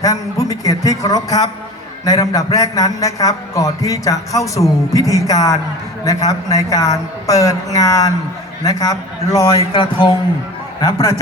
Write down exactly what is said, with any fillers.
ท่านผู้มีเกียรติที่เคารพครับในลำดับแรกนั้นนะครับก่อนที่จะเข้าสู่พิธีการนะครับในการเปิดงานนะครับลอยกระทงนะประ